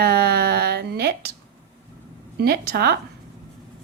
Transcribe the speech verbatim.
uh, knit, knit top,